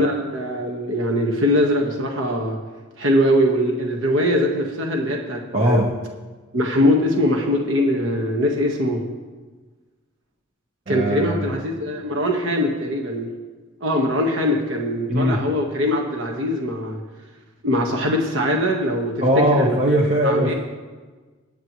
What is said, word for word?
يعني الفيل الازرق بصراحه حلو قوي، والروايه ذات نفسها اللي هي بتاعت اه محمود، اسمه محمود ايه، آه، ناسي اسمه، كان كريم عبد آه، العزيز، آه، مروان حامد تقريبا. اه مروان حامد كان طالع مم. هو وكريم عبد العزيز مع مع صاحبة السعادة لو تفتكر، اه اللي هو فهي كانوا فعلا. عاملين